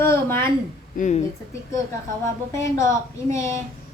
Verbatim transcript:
เกอร์มันอืมสติ๊กเกอร์กับเขาว่าบ่แพงดอกอีแม่